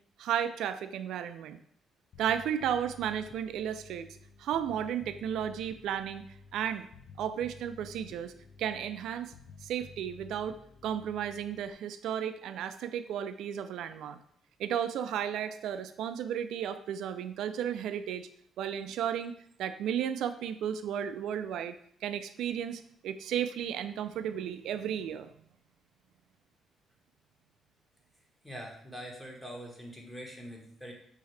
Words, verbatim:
high traffic environment. The Eiffel Tower's management illustrates how modern technology, planning, and operational procedures can enhance safety without compromising the historic and aesthetic qualities of a landmark. It also highlights the responsibility of preserving cultural heritage while ensuring that millions of peoples world, worldwide can experience it safely and comfortably every year. Yeah, the Eiffel Tower's integration with